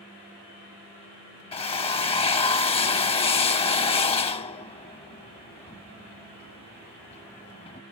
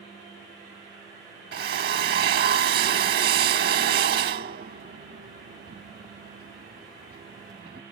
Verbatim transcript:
(no speech)